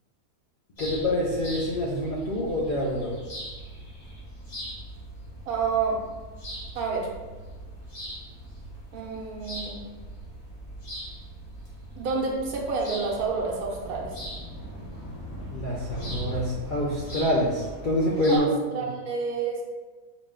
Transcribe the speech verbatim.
¿Qué te parece si me haces una tú o te hago yo? Uh, a ver. Mm, ¿Dónde se pueden ver las auroras australes? Las auroras australes. ¿Dónde se pueden ver? Australes.